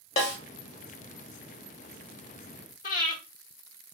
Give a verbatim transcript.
(no speech)